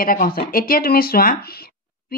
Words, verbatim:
এটা কনসেপ্ট এতিয়া তুমি চোৱা p